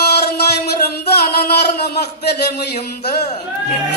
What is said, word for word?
Ramadan Ramadan makbele muyumda